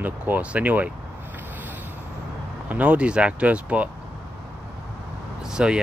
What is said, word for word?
the course anyway. I know these actors, but so yeah.